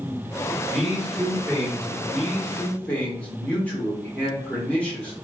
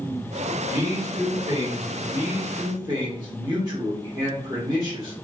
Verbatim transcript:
These two things, these two things mutually and perniciously